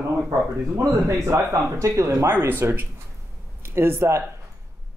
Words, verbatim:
economic properties. And one of the things that I found, particularly in my research, is that